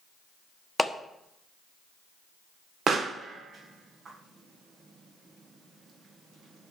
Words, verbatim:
(no speech)